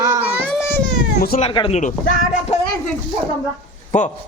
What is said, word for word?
ముసలాని కాడ చూడు పో